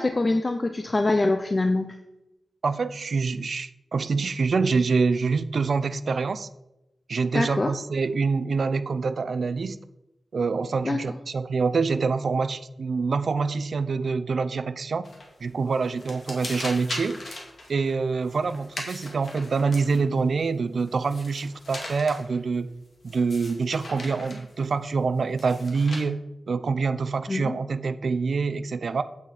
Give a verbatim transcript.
Ça fait combien de temps que tu travailles alors finalement? En fait, je suis, je- comme je t'ai dit, je suis jeune, j'ai j'ai- j'ai juste deux ans d'expérience. J'ai déjà D'accord, passé une, une année comme data analyst euh, au sein d'une d'accord, direction clientèle. J'étais l'informatique- l'informaticien de, de, de la direction. Du coup, voilà, j'étais entouré des gens métiers. Et euh, voilà, mon travail, c'était en fait d'analyser les données, de, de, de ramener le chiffre d'affaires, de, de, de, de dire combien on- de factures on a établi, euh, combien de factures mhm, ont été payées, et cetera.